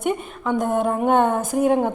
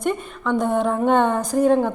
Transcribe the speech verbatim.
அந்த ரங்க ஸ்ரீரங்க